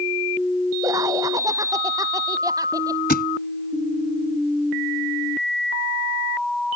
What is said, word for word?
(no speech)